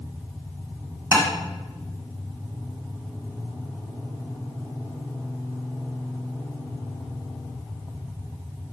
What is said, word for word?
(no speech)